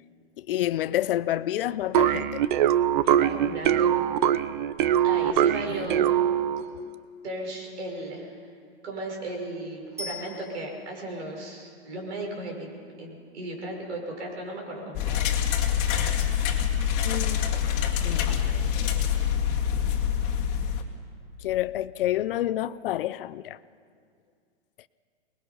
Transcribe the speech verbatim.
Y en vez de salvar vidas, mata gente. Ahí sí valió Serge el, ¿cómo es? El juramento que hacen los, los médicos, el, el idiocrático, hipocrático, no me acuerdo cómo se llama. Quiero, aquí hay uno de una pareja, mira.